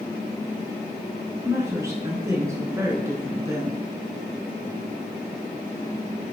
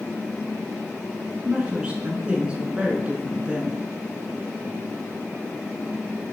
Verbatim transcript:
Matters and things were very different then.